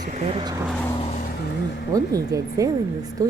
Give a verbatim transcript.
Цукерочка. М-м, вони їдять зелені, стоять.